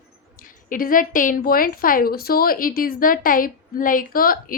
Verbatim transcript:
It is a ten point five, so it is the type like a